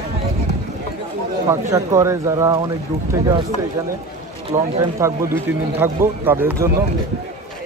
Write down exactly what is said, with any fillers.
ফাঁকশাক করে যারা অনেক দূর থেকে আসছে এখানে লং টাইম থাকবো, দুই তিন দিন থাকবো, তাদের জন্য